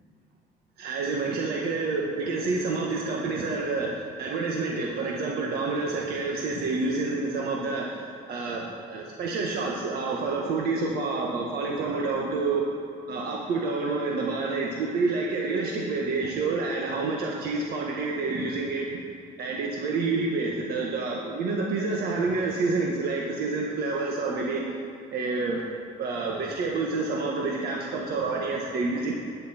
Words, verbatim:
As you mentioned, like uh, we can see some of these companies are uh, advertisement. For example, Domino's or K F C is using some of the uh, special shots uh, for the foodies who fa- falling from down to uh, up to downward in the bun. It would be like a realistic way they showed, and how much of cheese quantity they're using it, and it's very unique ways. The, the you know the pizzas are having a seasonings like season flavors or maybe uh, uh, vegetables. Some of the veg capsicums or onions they're using